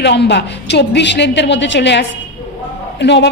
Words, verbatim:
লম্বা চব্বিশ লেন্থের মধ্যে চলে আস নবাব